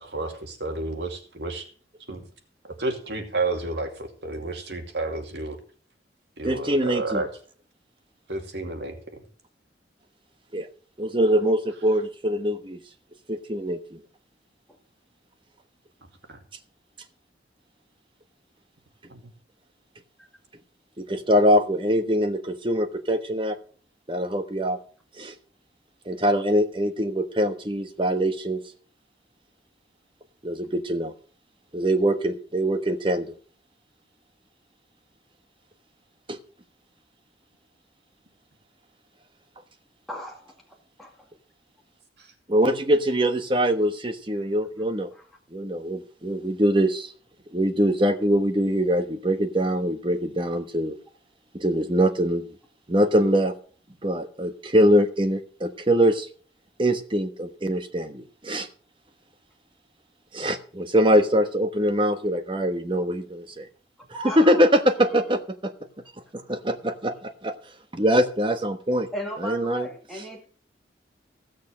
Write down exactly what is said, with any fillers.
for us to study? Which which two, if there's three titles you like to study, which three titles you, you fifteen and eighteen. Uh, fifteen and eighteen. Yeah. Those are the most important for the newbies. It's fifteen and eighteen. You can start off with anything in the Consumer Protection Act. That'll help you out. Entitled any, anything with penalties, violations. Those are good to know. Because they work in they work in tandem. But once you get to the other side, we'll assist you. You'll you'll know. You'll know. We'll, we'll, we do this. We do exactly what we do here, guys. We break it down. We break it down to until there's nothing, nothing left but a killer inner, a killer's instinct of understanding. When somebody starts to open their mouth, you're like, I already know what he's gonna say. that's that's on point. And, right? And it